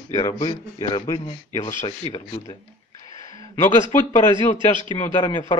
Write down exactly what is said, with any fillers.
и рабы, и рабыни, и лошаки, и верблюды. Но Господь поразил тяжкими ударами фараона